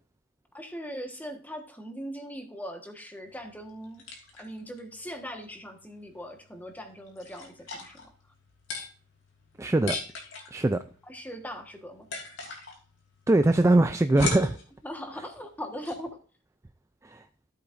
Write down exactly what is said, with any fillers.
他是现他曾经经历过就是战争，I mean 就是现代历史上经历过很多战争的这样一些城市吗？是的，是的。他是大马士革吗？对，他是大马士革。好的。